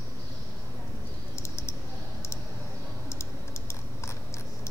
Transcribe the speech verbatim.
(no speech)